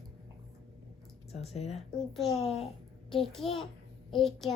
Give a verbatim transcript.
So say that. 이렇게 이렇게 이렇게